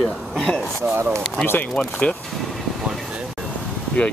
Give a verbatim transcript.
Yeah. So I don't. I you don't saying one fifth? One fifth.